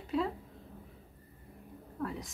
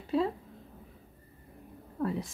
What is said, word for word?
على